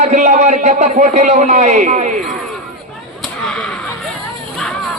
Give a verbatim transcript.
జిల్లా వారి జత పోటీలో ఉన్నాయి.